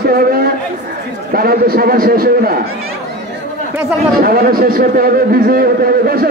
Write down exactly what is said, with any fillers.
তারা তো সভা শেষ হবে না, সভাটা শেষ করতে হবে, বিজয়ী হতে হবে।